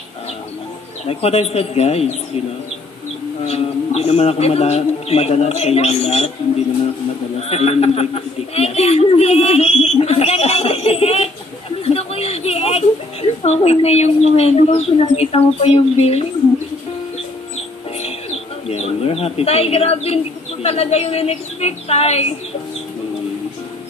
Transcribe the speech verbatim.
Um, like what I said, guys, you know, um, hindi naman ako mala madalas kaya lahat, hindi naman ako madalas. Ayun yung bag-itik niya. Gusto ko yung G X. Okay na yung momento. Pinakita mo pa yung bill. Yeah, we're happy. Tay, grabe, hindi ko po talaga yung in-expect, Tay.